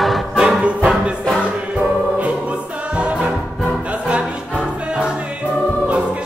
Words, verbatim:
Denn du findest es schön, ich muss sagen, das kann ich gut verstehen.